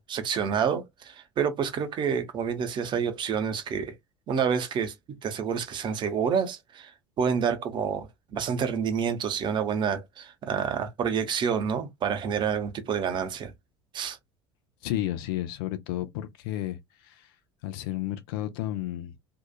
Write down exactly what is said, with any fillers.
seccionado, pero pues creo que, como bien decías, hay opciones que una vez que te asegures que sean seguras, pueden dar como bastante rendimientos y una buena ah, proyección, ¿no? Para generar algún tipo de ganancia. Sí, así es, sobre todo porque al ser un mercado tan,